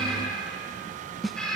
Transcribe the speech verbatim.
(no speech)